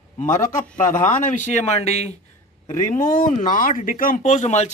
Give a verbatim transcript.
మరొక ప్రధాన విషయం అండి, రిమూవ్ నాట్ డికంపోజ్డ్ మల్చింగ్.